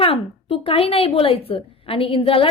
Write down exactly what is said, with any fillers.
थांब, तू काही नाही बोलायचं. आणि इंद्राला